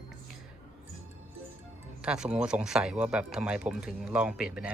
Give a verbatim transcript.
ถ้าสมมติว่าสงสัยว่าแบบทำไมผมถึงลองเปลี่ยนเป็น